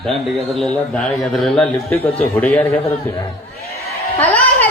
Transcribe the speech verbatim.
ದಂಡಿಗೆ ಎದರ್ಲಿಲ್ಲ ದಾಳಿಗೆ ಎದರ್ಲಿಲ್ಲ ಲಿಫ್ಟಿಗೆ ಹಚ್ಚು ಹುಡುಗಿಯರಿಗೆ ಎದರ್ತೀಯ